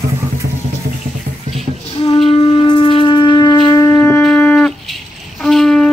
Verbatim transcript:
(no speech)